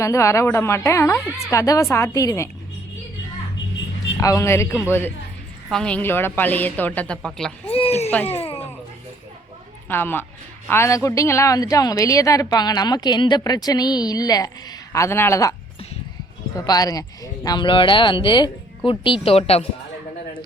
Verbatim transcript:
வந்து வர விட மாட்டேன், ஆனால் கதவை சாத்திடுவேன் அவங்க இருக்கும்போது. அவங்க எங்களோட பழைய தோட்டத்தை பார்க்கலாம். இப்போ ஆமாம், அந்த குட்டிங்கெல்லாம் வந்துட்டு அவங்க வெளியே தான் இருப்பாங்க, நமக்கு எந்த பிரச்சனையும் இல்லை. அதனால தான் இப்போ பாருங்கள் நம்மளோட வந்து குட்டி தோட்டம்.